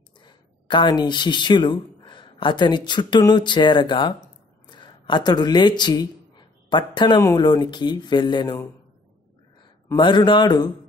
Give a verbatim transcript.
కాని శిష్యులు అతని చుట్టూను చేరగా అతడు లేచి పట్టణములోనికి వెళ్ళెను. మరునాడు